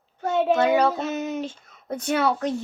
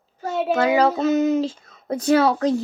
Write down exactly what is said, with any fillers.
Para, para akong, kasi ako